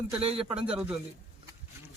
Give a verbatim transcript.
తెలియజెప్పడం జరుగుతుంది.